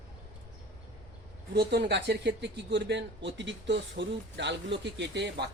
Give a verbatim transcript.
পুরাতন গাছের ক্ষেত্রে কি করবেন, অতিরিক্ত সরু ডালগুলোকে কেটে